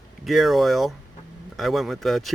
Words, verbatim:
gear oil. I went with the cheap